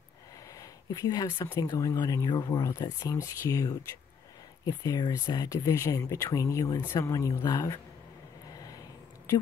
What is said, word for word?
If you have something going on in your world that seems huge, if there is a division between you and someone you love,